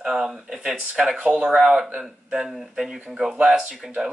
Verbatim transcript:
Um, if it's kind of colder out, then, then, then you can go less, you can dilute